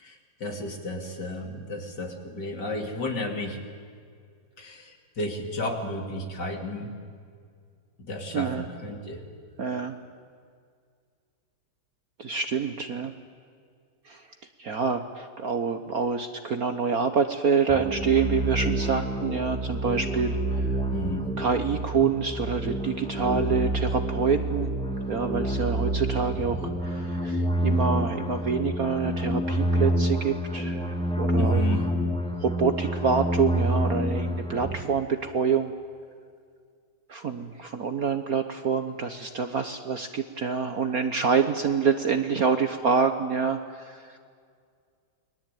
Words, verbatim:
Das ist das ähm, das ist das Problem. Aber ich wundere mich welche Jobmöglichkeiten das schaffen Mhm. könnte. Ja. Das stimmt, ja. Ja, au au es können auch neue Arbeitsfelder entstehen, wie wir schon sagten, ja, zum Beispiel Mhm. KI-Kunst oder di digitale Therapeuten, ja, weil's ja heutzutage auch immer immer weniger Therapieplätze gibt oder auch Mhm. Robotikwartung, ja, oder irgend 'ne Plattformbetreuung von von Onlineplattformen, dass es da was was gibt, ja. Und entscheidend sind letztendlich auch die Fragen, ja